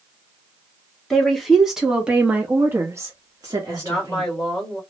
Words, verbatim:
They refuse to obey my orders, said Esther. Is not my long